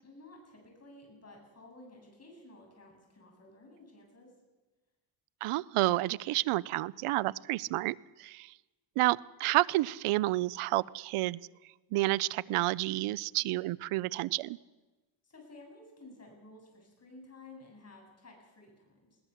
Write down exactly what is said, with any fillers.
Not typically, but following educational accounts can offer learning chances. Oh, educational accounts. Yeah, that's pretty smart. Now, how can families help kids manage technology use to improve attention? So families can set rules for screen time and have tech free times.